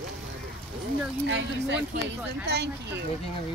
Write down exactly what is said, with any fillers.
No, you know, good morning, and thank you.